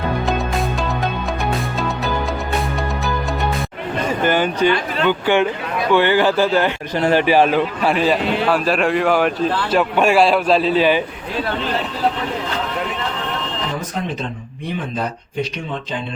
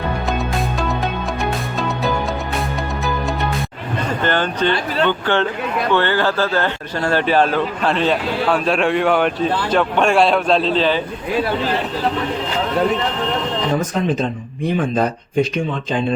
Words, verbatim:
हे आमचे बुक्कड पोहे खातात आहे. दर्शनासाठी आलो आणि आमच्या रवी भावाची चप्पल गायब झालेली आहे. नमस्कार मित्रांनो, मी मंदार फेस्टिव्ह मार्क चॅनल